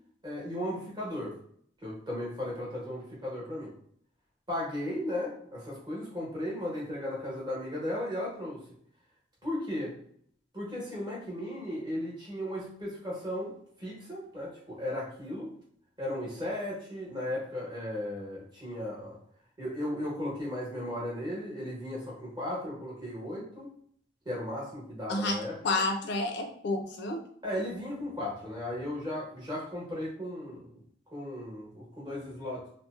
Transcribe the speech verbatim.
É, e um amplificador, que eu também falei para trazer um amplificador para mim. Paguei, né, essas coisas, comprei, mandei entregar na casa da amiga dela e ela trouxe. Por quê? Porque assim, o Mac Mini, ele tinha uma especificação fixa, né, tipo, era aquilo, era um i sete, na época é, tinha... Eu, eu, eu coloquei mais memória nele, ele vinha só com quatro, eu coloquei oito, que era o máximo que dava na época. quatro é, é pouco, viu? É, ele vinha com quatro, né, aí eu já, já comprei com, com, com dois slots.